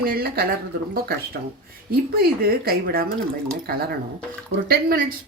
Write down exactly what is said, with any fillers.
கலர்றது ரொம்ப கஷ்டம். இப்போ இது கைவிடாமல் நம்ம இனிமேல் கலரணும். ஒரு டென் மினிட்ஸ்